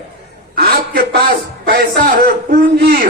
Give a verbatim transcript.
आपके पास पैसा हो, पूंजी